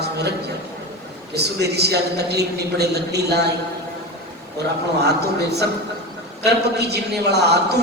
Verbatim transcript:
में रखियो कि सुबह ऋषि आज तकलीफ नहीं पड़े, लकड़ी लाई और अपनों हाथों में सब कर्म की जीतने वाला हाथों